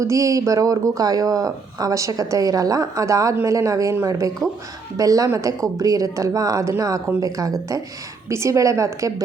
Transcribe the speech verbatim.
ಕುದಿ ಬರೋವರೆಗೂ ಕಾಯೋ ಅವಶ್ಯಕತೆ ಇರಲ್ಲ. ಅದಾದಮೇಲೆ ನಾವೇನು ಮಾಡಬೇಕು, ಬೆಲ್ಲ ಮತ್ತು ಕೊಬ್ಬರಿ ಇರುತ್ತಲ್ವ ಅದನ್ನು ಹಾಕ್ಕೊಬೇಕಾಗುತ್ತೆ. ಬಿಸಿಬೇಳೆಭಾತ್ಗೆ